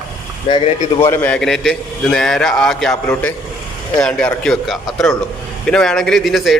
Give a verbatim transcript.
Magnet ഇതുപോലെ magnet ഇത് നേരെ ആ ക്യാപ്പിലോട്ട് ഇറക്കി വെക്കുക, അത്രേ ഉള്ളൂ. പിന്നെ വേണമെങ്കിൽ ഇതിൻ്റെ സൈഡ്